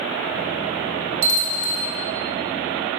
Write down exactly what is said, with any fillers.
(no speech)